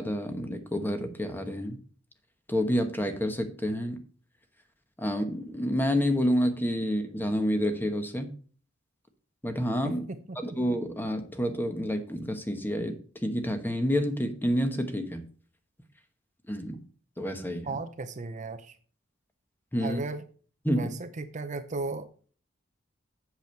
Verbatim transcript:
Like उभर के आ रहे हैं, तो भी आप ट्राई कर सकते हैं। अ, मैं नहीं बोलूँगा कि ज़्यादा उम्मीद रखिएगा उससे, बट हाँ थोड़ा तो अ, थोड़ा तो लाइक उनका सी जी आई ठीक ही ठाक है, इंडियन ठीक इंडियन से ठीक है। हम्म, तो वैसा ही है। और कैसे है यार? हम्म। अगर हम्म। वैसे ठीक ठाक है तो